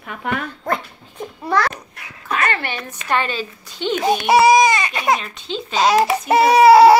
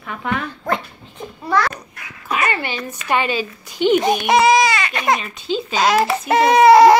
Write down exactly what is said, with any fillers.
Papa? Mom? Carmen started teething, getting her teeth in. See those teeth?